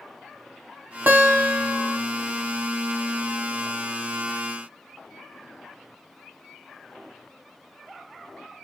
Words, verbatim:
(no speech)